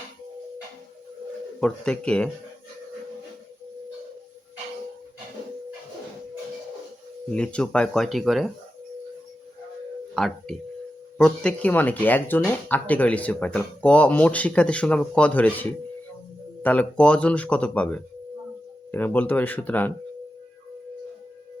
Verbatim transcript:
প্রত্যেকে লিচু পায় কয়টি করে? আটটি। প্রত্যেককে মানে কি একজনে আটটি করে লিচু পায়। তাহলে ক মোট শিক্ষার্থীর সঙ্গে আমি ক ধরেছি, তাহলে কজন কত পাবে? বলতে পারি সুতরাং